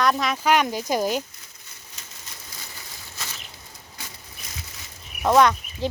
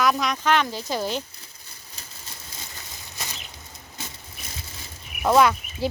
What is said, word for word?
การทางข้ามเฉยๆเพราะว่า